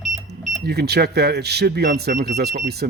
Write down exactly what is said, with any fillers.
You can check that. It should be on seven because that's what we sent